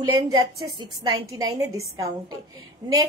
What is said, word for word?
ফুলেন যাচ্ছে six ninety nine এ ডিসকাউন্টে। Next